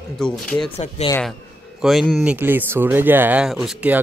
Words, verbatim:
धूप देख सकते हैं, कोई निकली सूरज है उसके